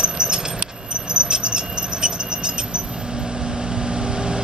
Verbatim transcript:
(no speech)